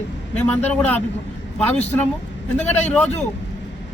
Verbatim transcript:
మేమందరం కూడా భావిస్తున్నాము. ఎందుకంటే ఈరోజు